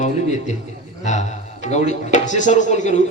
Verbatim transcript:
माऊली येते हा गवडी असे सर्व कोण करू